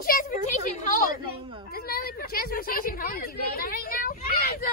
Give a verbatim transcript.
Transportation home. Does my transportation home do that right now?